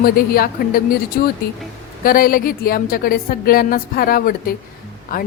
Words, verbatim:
मध्ये ही अखंड मिरची होती, करायला घेतली. आमच्याकडे सगळ्यांनाच फार आवडते.